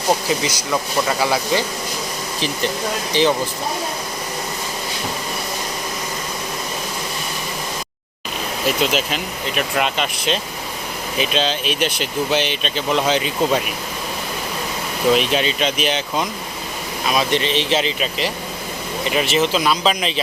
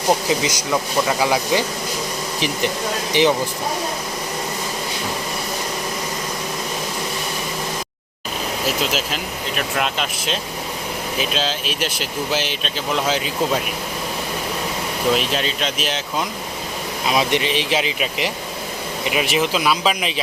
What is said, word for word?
পক্ষে বিশ লক্ষ টাকা লাগবে কিনতে, এই অবস্থা। এই তো দেখেন এটা ট্রাক আসছে, এটা এই দেশে দুবাই এটাকে বলা হয় রিকভারি। তো এই গাড়িটা দিয়ে এখন আমাদের এই গাড়িটাকে, এটার যেহেতু নাম্বার নাই